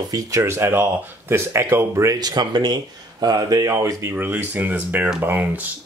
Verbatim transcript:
features at all. This Echo Bridge company, uh, they always be releasing this bare bones